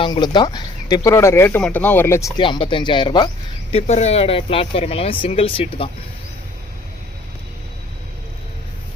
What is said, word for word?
உங்களுக்கு தான் டிப்பரோட ரேட்டு மட்டும்தான் ஒரு லட்சத்தி ஐம்பத்தஞ்சாயிரம் ரூபாய். டிப்பரோட பிளாட்ஃபார்ம் எல்லாமே சிங்கிள் சீட்டு தான்.